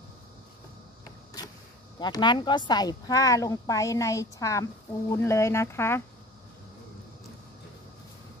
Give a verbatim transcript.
จากนั้นก็ใส่ผ้าลงไปในชามปูนเลยนะคะ